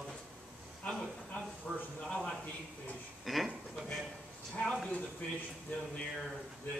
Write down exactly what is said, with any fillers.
I'm a, I'm a person, I like to eat fish. Mm-hmm. Okay. How do the fish down there that